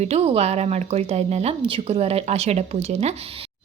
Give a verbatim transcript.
ಬಿಟ್ಟು ವಾರ ಮಾಡ್ಕೊಳ್ತಾ ಇದ್ನಲ್ಲ ಶುಕ್ರವಾರ ಆಷಾಢ ಪೂಜೆನ